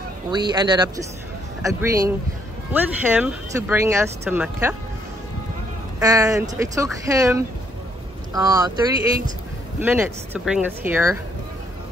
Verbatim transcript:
we ended up just agreeing with him to bring us to Mecca. And it took him uh, thirty-eight minutes to bring us here.